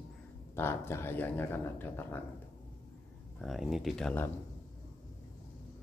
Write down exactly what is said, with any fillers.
Nah, cahayanya kan ada terang. Nah, ini di dalam